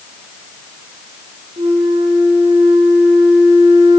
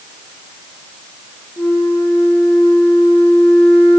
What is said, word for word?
(no speech)